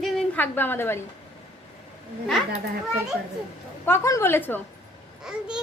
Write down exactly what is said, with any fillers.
তিন দিন থাকবে আমাদের বাড়ি। কখন বলেছো?